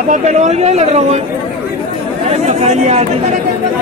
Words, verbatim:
पहलवान क्या लड़ रहा हूँ।